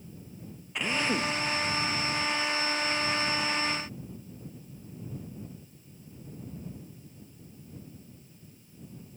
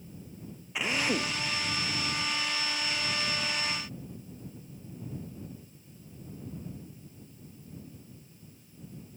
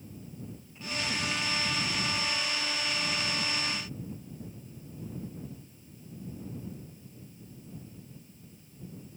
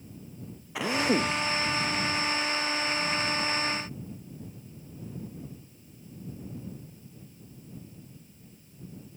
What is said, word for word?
(no speech)